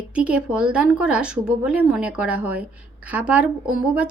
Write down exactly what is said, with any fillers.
ব্যক্তিকে ফল দান করা শুভ বলে মনে করা হয়। খাবার অম্বুবাচী